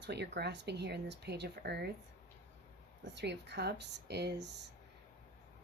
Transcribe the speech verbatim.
That's what you're grasping here in this Page of Earth. The Three of Cups is